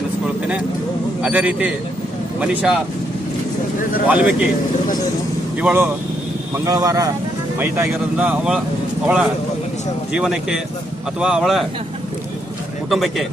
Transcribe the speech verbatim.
ತಿಳಿಸಿಕೊಳ್ಳುತ್ತೇನೆ. ಅದೇ ರೀತಿ ಮನೀಷಾ ವಾಲ್ಮೀಕಿ ಇವಳು ಮಂಗಳವಾರ ಮೈದಾಗಿರೋದ್ರಿಂದ ಅವಳ ಅವಳ ಜೀವನಕ್ಕೆ ಅಥವಾ ಅವಳ ಕುಟುಂಬಕ್ಕೆ